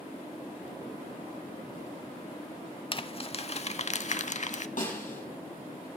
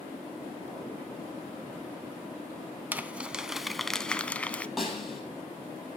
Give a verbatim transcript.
(no speech)